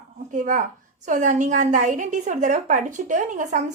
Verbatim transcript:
ஓகேவா? ஸோ அதை நீங்கள் அந்த ஐடென்டிட்டிஸ் ஒரு தடவை படிச்சுட்டு நீங்கள் சம்ஸ்